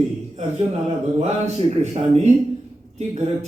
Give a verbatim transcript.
अर्जुनाला भगवान श्रीकृष्णांनी ती ग्रंथ